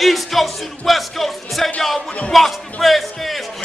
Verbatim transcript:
East Coast to the West Coast, and tell y'all when the Washington Redskins